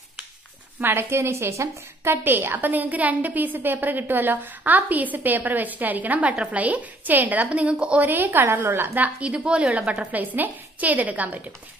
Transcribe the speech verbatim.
മടക്കിയതിന് ശേഷം കട്ട് ചെയ്യുക. അപ്പൊ നിങ്ങൾക്ക് രണ്ട് പീസ് പേപ്പർ കിട്ടുമല്ലോ, ആ പീസ് പേപ്പർ വെച്ചിട്ടായിരിക്കണം ബട്ടർഫ്ലൈ ചെയ്യേണ്ടത്. അപ്പൊ നിങ്ങൾക്ക് ഒരേ കളറിലുള്ള ഇതുപോലെയുള്ള ബട്ടർഫ്ലൈസിനെ ചെയ്തെടുക്കാൻ പറ്റും.